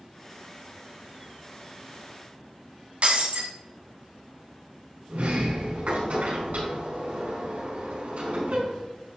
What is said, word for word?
(no speech)